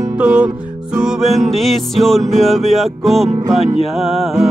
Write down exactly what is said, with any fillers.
su bendición me ha de acompañar.